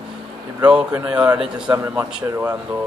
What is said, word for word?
det är bra att kunna göra lite sämre matcher och ändå